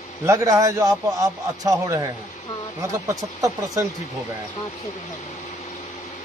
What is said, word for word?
लग रहा है जो आप आप अच्छा हो रहे हैं। हाँ, मतलब पचहत्तर परसेंट ठीक हो गए हैं। हाँ, ठीक है।